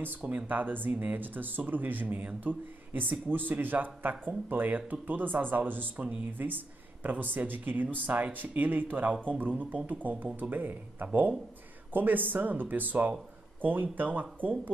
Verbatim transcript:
comentadas e inéditas sobre o regimento. Esse curso ele já está completo, todas as aulas disponíveis para você adquirir no site eleitoral com bruno ponto com ponto br, tá bom? Começando, pessoal, com então a composição